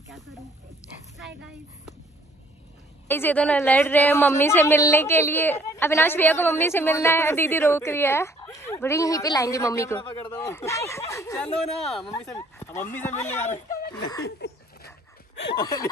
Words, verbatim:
क्या करूं? Hi guys, ये दोनों लड़ रहे हैं मम्मी से मिलने के लिए। अविनाश भैया को मम्मी से मिलना है, दीदी रोक रही है। बड़ी यहीं पे लाएंगे मम्मी को। चलो ना मम्मी से, मम्मी से मिलने जा रहे।